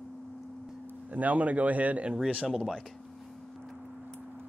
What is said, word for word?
And now I'm going to go ahead and reassemble the bike.